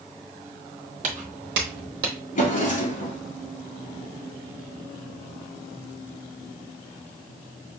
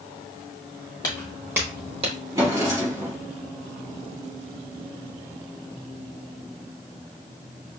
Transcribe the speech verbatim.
(no speech)